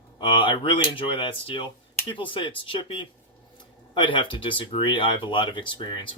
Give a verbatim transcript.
Uh, I really enjoy that steel. People say it's chippy. I'd have to disagree. I have a lot of experience with